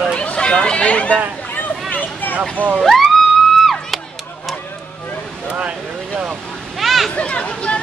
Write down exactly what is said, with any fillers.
Start leaning back. Now forward. Alright, here we go.